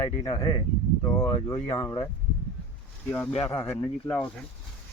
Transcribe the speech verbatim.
આઈડીના છે તો જોઈએ આપણે ત્યાં બેઠા છે, નજીક લાવો છે